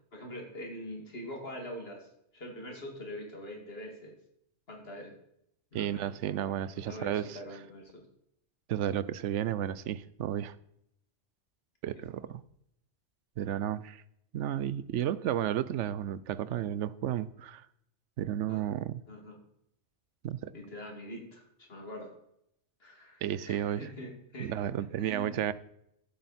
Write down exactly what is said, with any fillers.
Por ejemplo, el, si vos jugás al Outlast, yo el primer susto lo he visto veinte veces. ¿Cuántas veces? No Y no, me, sí, no, bueno, si ya no me voy a sabes, asustar con el primer susto. ya sabes lo que se viene, bueno, sí, obvio. Sí, sí. Pero, pero no. No, y, y el otro, bueno, el otro, la, bueno, te acordás que lo jugamos, pero No, no, no, no. no sé. Y te da miedito, yo me acuerdo. Y sí, obvio. La verdad, tenía mucha ganas.